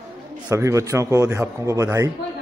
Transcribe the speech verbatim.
सभी बच्चों को, अध्यापकों को बधाई।